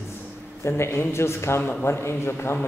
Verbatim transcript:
Then the angels come, one angel come